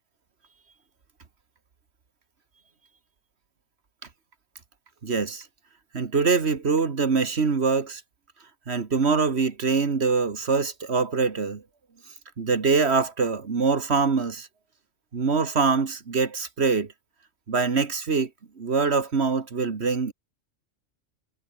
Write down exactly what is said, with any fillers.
Yes. And today we proved the machine works, and tomorrow we train the first operator. The day after, more farmers, more farms get sprayed. By next week, word of mouth will bring